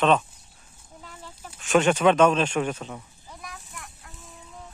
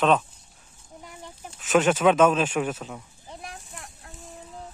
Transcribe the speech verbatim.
চলো সরিষা ছোবার দাও রে সরিষা চলো